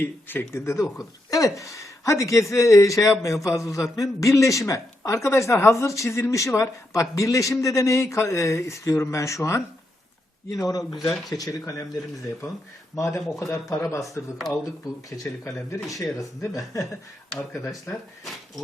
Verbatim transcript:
şeklinde de okunur. Evet. Hadi kesin şey yapmayalım, fazla uzatmayalım. Birleşime. Arkadaşlar hazır çizilmişi var. Bak birleşimde de neyi e, istiyorum ben şu an? Yine onu güzel keçeli kalemlerimizle yapalım. Madem o kadar para bastırdık, aldık bu keçeli kalemleri, işe yarasın değil mi? Arkadaşlar.